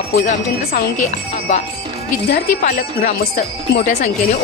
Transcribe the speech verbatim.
आमच्या सांगून की आबा विद्यार्थी पालक ग्रामस्थ मोठ्या संख्येने